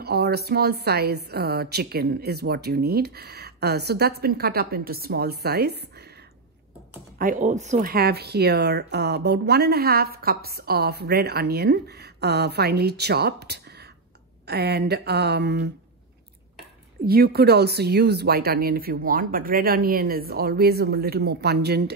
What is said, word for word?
or a small size uh, chicken is what you need. Uh, so that's been cut up into small size. I also have here uh, about one and a half cups of red onion, uh, finely chopped. And um, you could also use white onion if you want, but red onion is always a little more pungent